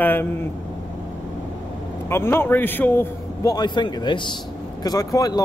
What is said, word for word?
Um, I'm not really sure what I think of this, because I quite like